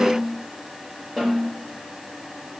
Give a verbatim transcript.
(no speech)